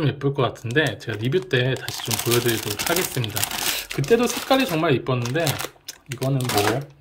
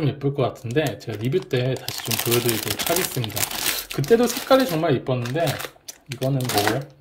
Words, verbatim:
예쁠 것 같은데 제가 리뷰 때 다시 좀 보여드리도록 하겠습니다. 그때도 색깔이 정말 예뻤는데 이거는 뭐